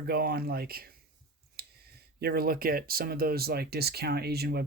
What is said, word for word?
go on like, you ever look at some of those like discount Asian websites